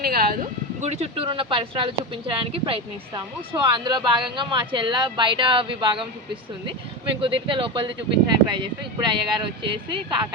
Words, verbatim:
కాదు గుడి చుట్టూరు ఉన్న పరిసరాలు చూపించడానికి ప్రయత్నిస్తాము. సో అందులో భాగంగా మా చెల్ల బయట విభాగం చూపిస్తుంది, మేము కుదిరితే లోపలిది చూపించడానికి ట్రై చేస్తాం. ఇప్పుడు అయ్యగారు వచ్చేసి కాకా